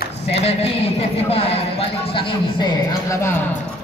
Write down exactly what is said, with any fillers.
seventeen fifty-five, balik sa quince ang laban.